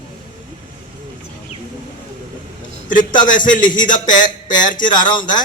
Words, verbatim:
ਤ੍ਰਿਪਤਾ ਵੈਸੇ ਲਿਖੀ ਦਾ ਪੈਰ ਚ ਰਾਰਾ ਹੁੰਦਾ ਹੈ।